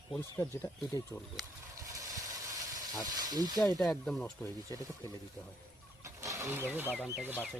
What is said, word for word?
পরিষ্কার যেটা এটাই চলবে। আর এইটা এটা একদম নষ্ট হয়ে গেছে, এটাকে ফেলে দিতে হয়। এইভাবে বাদামটাকে বাছাই